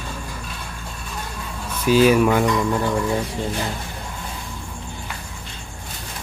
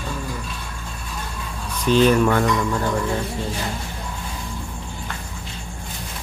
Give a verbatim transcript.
Sí, hermano, la mera verdad, sí, hermano.